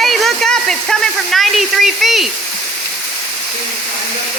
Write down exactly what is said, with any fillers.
Hey, look up. It's coming from ninety-three feet.